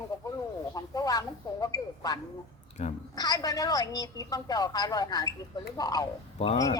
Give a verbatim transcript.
ก็บ่รู้ของเจ้าว่ามันสูงกว่าเกิดฝันครับขายใบละร้อยยี่สิบบางเจ้าขายร้อยห้าสิบก็เลยบ่เอา